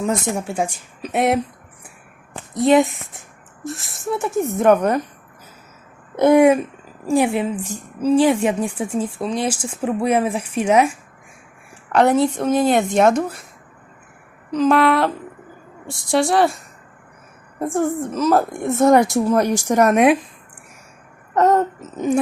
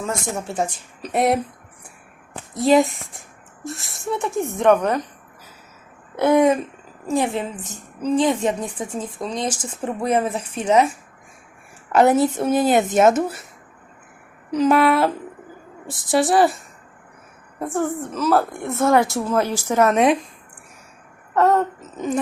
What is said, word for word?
Możecie zapytać. Yy, jest już w sumie taki zdrowy. Yy, nie wiem, nie zjadł niestety nic u mnie. Jeszcze spróbujemy za chwilę. Ale nic u mnie nie zjadł. Ma... Szczerze? No to ma, zaleczył ma już te rany. A... No,